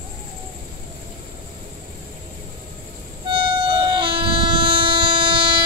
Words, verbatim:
(no speech)